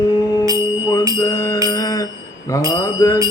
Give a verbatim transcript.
வந்த நாதன்